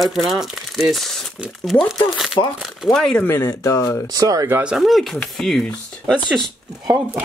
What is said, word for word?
open up this. What the fuck? Wait a minute, though. Sorry, guys. I'm really confused. Let's just hold.